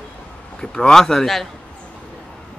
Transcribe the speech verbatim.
¿Que probás? Dale. Dale.